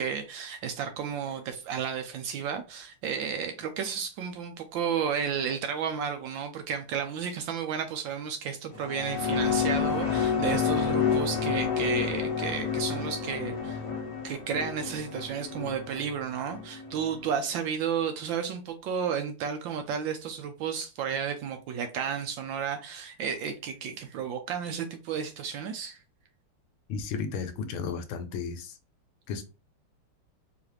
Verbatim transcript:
que estar como def- a la defensiva. Eh, creo que eso es como un poco el, el trago amargo, ¿no? Porque aunque la música está muy buena, pues sabemos que esto proviene financiado de estos grupos que, que, que, que son los que que crean estas situaciones como de peligro, ¿no? Tú, tú has sabido, tú sabes un poco en tal como tal de estos grupos por allá de como Culiacán, Sonora, eh, eh, que, que, que provocan ese tipo de situaciones. Y sí, ahorita he escuchado bastantes que